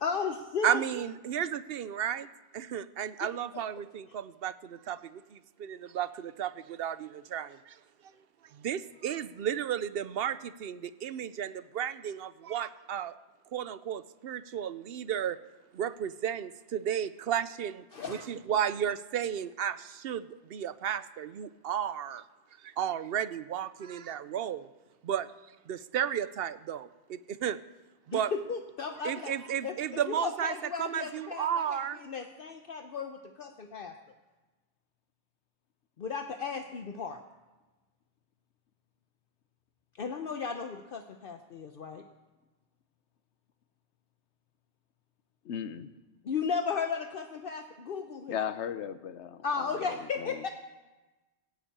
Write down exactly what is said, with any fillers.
Oh, shit. I mean, here's the thing, right? And I love how everything comes back to the topic. We keep spinning the block to the topic without even trying. This is literally the marketing, the image, and the branding of what a quote-unquote spiritual leader represents today, clashing, which is why you're saying, I should be a pastor. You are already walking in that role. But the stereotype, though, it, but if, if, if, if the Most High said, come as you are. In that same category with the cussing pastor. Without the ass-eating part. And I know y'all know who the cussing pastor is, right? Mm. You never heard of the cussing pastor? Google him. Yeah, I heard of it, but I don't. Oh, okay.